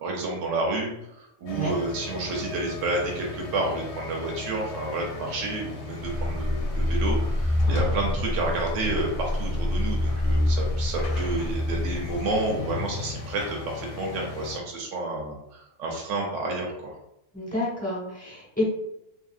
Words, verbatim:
par exemple dans la rue ou Ouais. heu, si on choisit d'aller se balader quelque part au lieu de prendre la voiture, enfin voilà, de marcher ou même de prendre le le vélo. Il y a plein de trucs à regarder, heu, partout autour de nous, donc heu, ça ça peut il y a des moments où vraiment ça s'y prête parfaitement bien quoi, sans que ce soit un un frein par ailleurs quoi. D'accord et